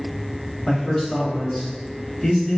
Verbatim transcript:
My first thought was, is this